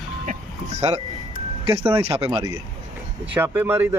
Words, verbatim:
Sir ਕਿਸ ਤਰ੍ਹਾਂ ਦੀ ਛਾਪੇਮਾਰੀ ਹੈ? ਛਾਪੇਮਾਰੀ